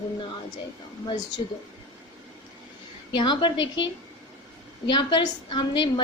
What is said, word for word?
गुना आ जाएगा मस्जिदों। यहाँ पर देखें, यहाँ पर हमने